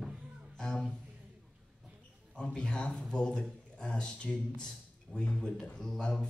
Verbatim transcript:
Um, on behalf of all the uh, students, we would love